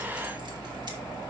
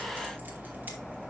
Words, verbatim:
(no speech)